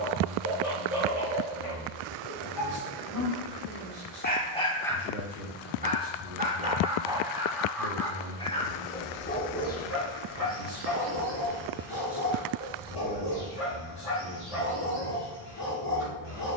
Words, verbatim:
Thank you.